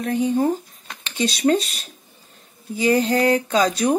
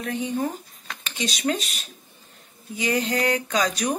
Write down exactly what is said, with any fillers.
रही हूँ किशमिश, ये है काजू,